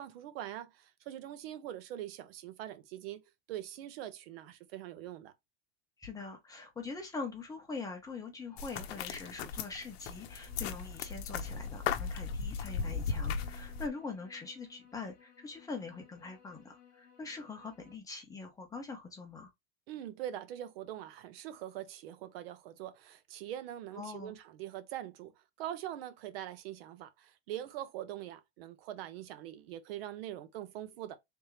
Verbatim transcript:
图书馆呀、社区中心或者设立小型发展基金，对新社群呢是非常有用的。是的，我觉得像读书会啊、桌游聚会或者是手作市集，最容易先做起来的，门槛低，参与感也强。那如果能持续的举办，社区氛围会更开放的。那适合和本地企业或高校合作吗？嗯，对的，这些活动啊，很适合和企业或高校合作。企业呢能提供哦，场地和赞助，高校呢可以带来新想法。联合活动呀，能扩大影响力，也可以让内容更丰富的。